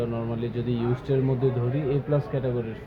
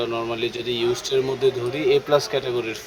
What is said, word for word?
normally যদি ইউজডের মধ্যে ধরি এ প্লাস ক্যাটাগরির